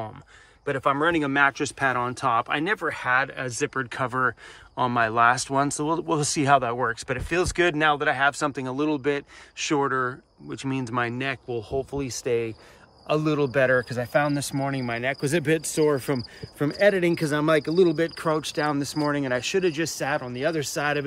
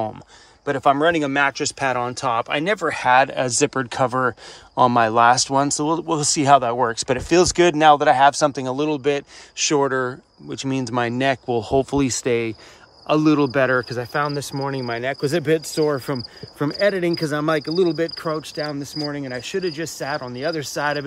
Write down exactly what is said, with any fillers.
home. But if I'm running a mattress pad on top, I never had a zippered cover on my last one, so we'll, we'll see how that works. But it feels good now that I have something a little bit shorter, which means my neck will hopefully stay a little better, because I found this morning my neck was a bit sore from from editing, because I'm like a little bit crouched down this morning, and I should have just sat on the other side of it.